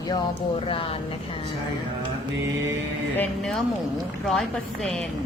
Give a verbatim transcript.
ยอโบราณนะคะใช่ครับนี่เป็นเนื้อหมูร้อยเปอร์เซ็นต์